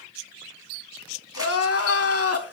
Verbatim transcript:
(no speech)